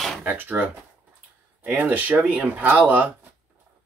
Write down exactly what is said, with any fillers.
extra. And the Chevy Impala